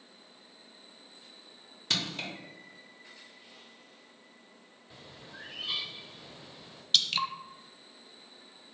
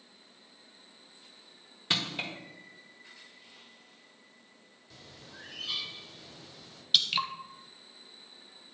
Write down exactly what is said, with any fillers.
(no speech)